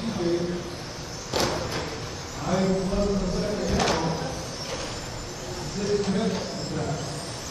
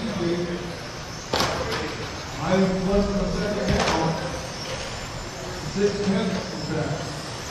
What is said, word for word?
Aí o plano não será que é bom. Você começa a comprar.